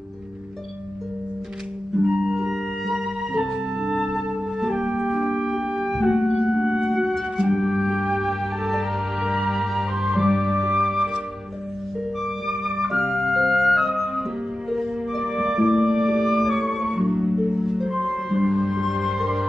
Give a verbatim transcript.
(no speech)